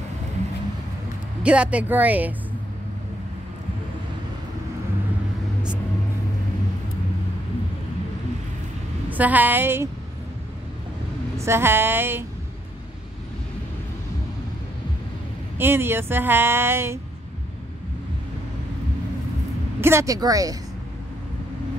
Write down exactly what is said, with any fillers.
Get out that grass. Say hey. Say hey. India, say hey. Get out that grass.